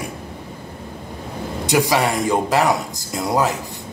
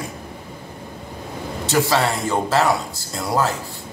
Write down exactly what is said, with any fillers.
to find your balance in life.